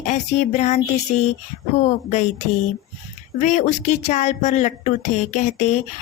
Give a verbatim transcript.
ऐसी भ्रांति सी हो गई थी। वे उसकी चाल पर लट्टू थे। कहते